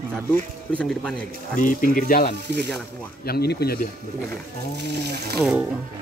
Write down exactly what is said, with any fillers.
Satu, terus yang di depannya gitu. Di pinggir jalan? Pinggir jalan semua. Yang ini punya dia? Punya dia. Oh. Oh.